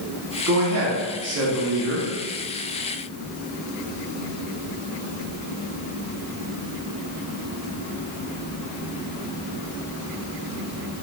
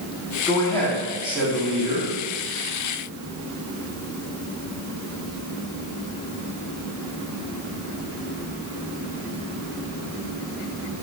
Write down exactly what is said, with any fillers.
Go ahead, said the leader.